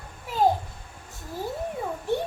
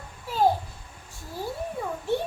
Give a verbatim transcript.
নদী